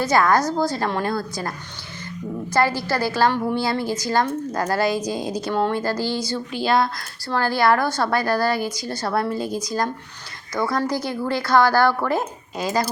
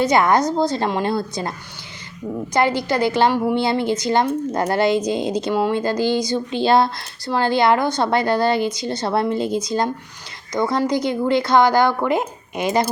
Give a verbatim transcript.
যে আসবো সেটা মনে হচ্ছে না। চারিদিকটা দেখলাম। ভূমি আমি গেছিলাম, দাদারা এই যে এদিকে মৌমিতা দি, সুপ্রিয়া, সুমনা দি, আরও সবাই দাদারা গেছিলো, সবাই মিলে গেছিলাম। তো ওখান থেকে ঘুরে খাওয়া দাওয়া করে এই দেখো